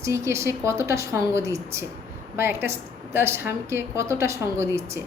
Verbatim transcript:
স্ত্রীকে সে কতটা সঙ্গ দিচ্ছে বা একটা তার স্বামীকে কতটা সঙ্গ দিচ্ছে